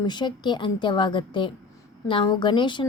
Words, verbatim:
ನಿಮಿಷಕ್ಕೆ ಅಂತ್ಯವಾಗುತ್ತೆ. ನಾವು ಗಣೇಶನ